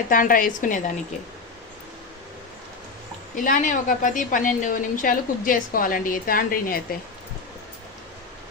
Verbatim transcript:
తాండ్రా వేసుకునేదానికి. ఇలానే ఒక పది పన్నెండు నిమిషాలు కుక్ చేసుకోవాలండి ఈ తాండ్రీని అయితే.